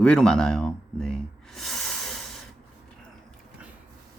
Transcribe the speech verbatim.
의외로 많아요. 네.